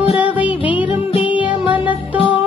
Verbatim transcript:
உறவை விரும்பிய மனத்தோ